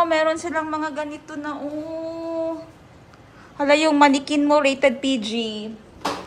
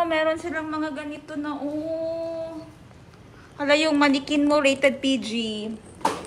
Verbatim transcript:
Meron silang mga ganito na, oh. Hala, yung mannequin mo, rated P G.